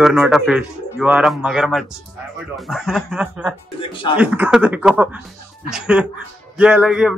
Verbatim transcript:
You are not a fish. You are a मगरमच्छ. I am a dolphin. इसको देखो. ये ये अलग ही